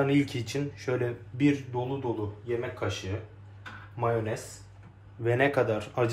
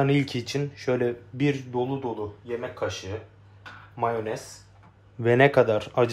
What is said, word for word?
İlk için şöyle bir dolu dolu yemek kaşığı mayonez ve ne kadar acı